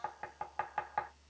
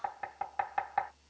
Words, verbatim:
(no speech)